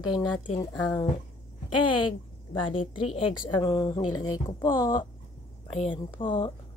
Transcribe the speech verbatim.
Lagay natin ang egg. Bali, three eggs ang nilagay ko po. Ayan po.